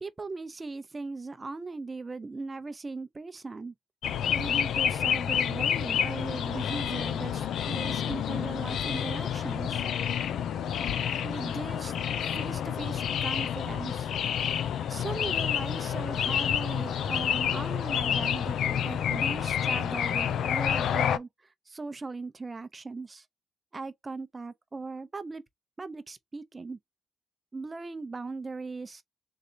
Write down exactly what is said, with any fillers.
People may say things online they would never say in person, leading to cyberbullying or weird behavior that spills into real life interactions. With this face to face confidence, some rely so heavily on online identity that they struggle with real world social interactions, eye contact, or public, public speaking. Blurring boundaries